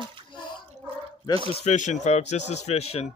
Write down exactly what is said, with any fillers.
This is fishing, folks. This is fishing.